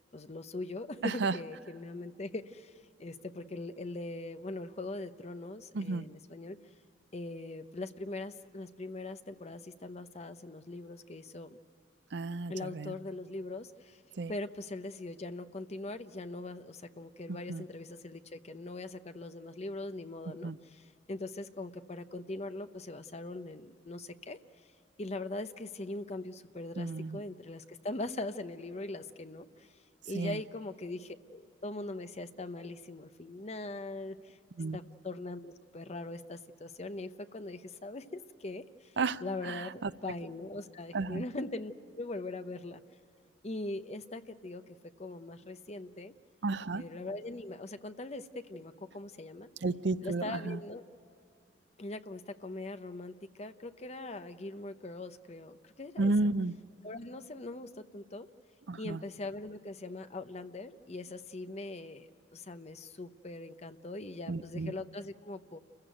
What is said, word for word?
pues, lo suyo, Ajá. que genuinamente, este, porque el el de, bueno, el Juego de Tronos Ujú. en español, eh, las primeras las primeras temporadas sí están basadas en los libros que hizo Ah, el ya autor veo. de los libros, Sí. pero, pues, él decidió ya no continuar y ya no va o sea, como que en varias Ujú. entrevistas él ha dicho de que: "No voy a sacar los demás libros, ni modo", ¿no? Ujú. Entonces, como que para continuarlo, pues, se basaron en no sé qué, y la verdad es que sí hay un cambio superdrástico Mm. entre las que están basadas en el libro y las que no. Y ya ahí Sí. como que dije todo mundo me decía: "Está malísimo el final, está Mm. tornando superraro esta situación", y ahí fue cuando dije: "¿Sabes qué? La verdad, Hasta bye", ¿no? O sea, ajá. genuinamente no quiero volver a verla. Y esta que te digo que fue como más reciente, eh, Ajá. la verdad ya ni me o sea, con tal de decirte que ni me acuerdo cómo se llama, El la título, estaba ajá. viendo, y era como esta comedia romántica, creo que era Gilmore Girls, creo, creo que era esa. Mm. La verdad no sé, no me gustó tanto, y Ajá. empecé a ver uno que se llama Outlander, y esa sí me o sea, me superencantó, y ya, pues, dejé Ujú. la otra así como por